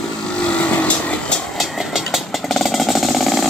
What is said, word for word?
(no speech)